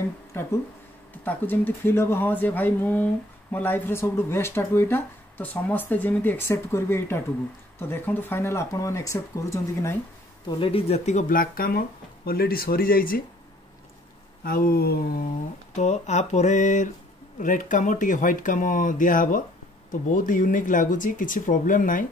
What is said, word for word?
Tattoo ताकू जमी fill हम हाँ जे भाई मु मो लाइफ रे सब बेस्ट टैटू यहाँ तो समस्ते जमी एक्सेप्ट करेंगे ये टैटू को। तो देखो फाइनाल आपण मैंने एक्सेप्ट करूँ कि नहीं। तो ऑलरेडी जतिक ब्लैक काम ऑलरेडी सरी जाइए आउ तो आप रेड काम टी व्हाइट काम दिहब तो बहुत यूनिक लगुच किसी प्रॉब्लम ना।